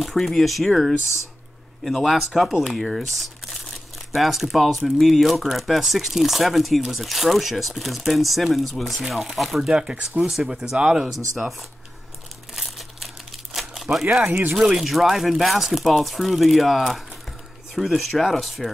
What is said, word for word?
previous years, in the last couple of years, basketball's been mediocre at best. sixteen seventeen was atrocious because Ben Simmons was, you know, Upper Deck exclusive with his autos and stuff. But yeah, he's really driving basketball through the uh, through the stratosphere.